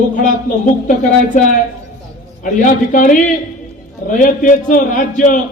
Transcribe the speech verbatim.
उखळातनं मुक्त करायचं आहे आणि या ठिकाणी रयतेचं राज्य